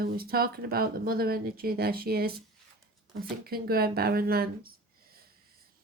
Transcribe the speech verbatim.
I was talking about the mother energy. There she is. I think can grow in barren lands.